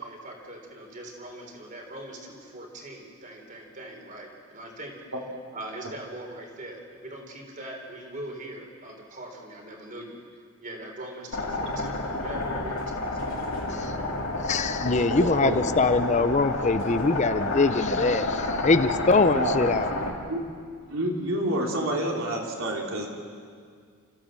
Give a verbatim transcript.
If I could, you know, just Romans, you know, that Romans two fourteen thing, thing, thing, right? You know, I think uh, it's that law right there. If we don't keep that, we will hear, uh, depart from me, I never knew you. Yeah, that Romans two fourteen. Yeah, you're going to have to start another room, K B. We got to dig into that. They just throwing shit out. You, you or somebody else will have to start it because